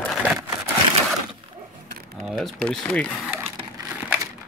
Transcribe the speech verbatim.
Oh, that's pretty sweet.